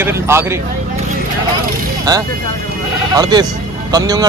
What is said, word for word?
आखिरी हैं अड़तीस कम नहीं होंगे।